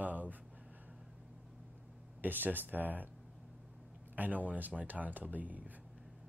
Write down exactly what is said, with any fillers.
Of. It's just that I know when it's my time to leave.